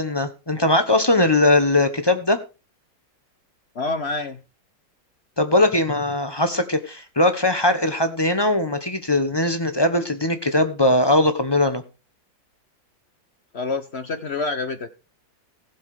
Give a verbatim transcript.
إن- انت معاك اصلا ال- الكتاب ده؟ اه معايا. طب بقولك ايه، ما حاسك اللي هو كفايه حرق لحد هنا، وما تيجي ت- ننزل نتقابل تديني الكتاب، آه، اقعد اكمله انا. خلاص، انا شكل الرواية عجبتك.